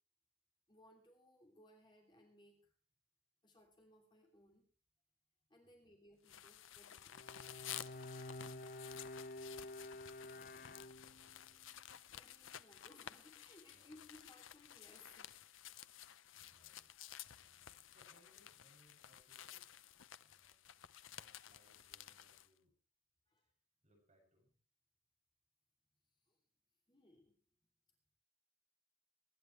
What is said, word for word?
want to go ahead and make a short film of my own, and then maybe a feature. But at least want to. At least the short film, yes. So any any artistic uh, part of yours that you look back to? Hmm.